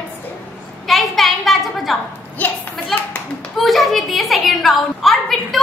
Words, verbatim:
Guys band बाजा बजाओ। Yes yes. मतलब पूजा जीती है सेकेंड राउंड और बिट्टू